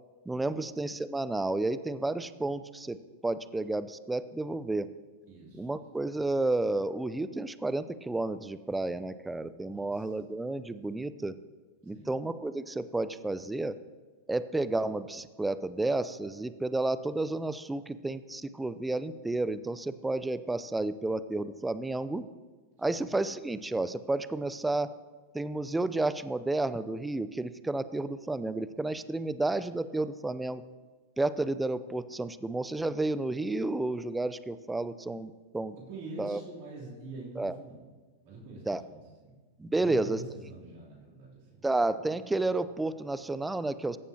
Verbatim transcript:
Não lembro se tem semanal. E aí tem vários pontos que você pode pegar a bicicleta e devolver. Isso. Uma coisa... O Rio tem uns quarenta quilômetros de praia, né, cara? Tem uma orla grande, bonita. Então, uma coisa que você pode fazer é pegar uma bicicleta dessas e pedalar toda a Zona Sul, que tem ciclovia ela inteira. Então, você pode aí passar aí pelo Aterro do Flamengo. Aí você faz o seguinte, ó, você pode começar... Tem o Museu de Arte Moderna do Rio, que ele fica no Aterro do Flamengo. Ele fica na extremidade do Aterro do Flamengo, perto ali do aeroporto de Santos Dumont. Você já veio no Rio? Os lugares que eu falo são... são eu conheço, tá, mas ia ainda tá, não. Mas eu conheço tá. Beleza. Tá, tem aquele aeroporto nacional, né, que é o